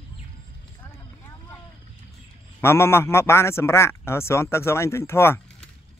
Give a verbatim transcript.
mà mà mà mà ba nó sầm ra ở xuống tầng xuống anh tuyên thua